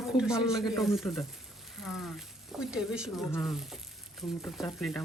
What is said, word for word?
খুব ভালো লাগে টমেটোটা। হ্যাঁ ওইটাই বেশি মজা। হ্যাঁ টমেটো চাটনিটা